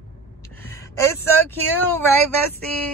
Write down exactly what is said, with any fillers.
It's so cute, right, bestie?